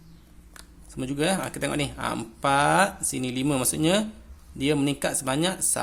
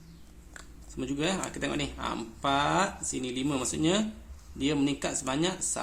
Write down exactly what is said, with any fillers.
Sama juga ha, kita tengok ni ha, empat, sini lima, maksudnya dia meningkat sebanyak